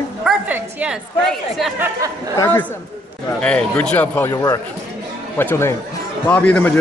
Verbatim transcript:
Perfect, yes, great. Awesome. Hey, good job for your work. What's your name? Bobby the Magician.